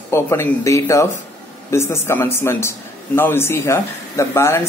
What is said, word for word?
opening date of business commencement. Now you see here the balance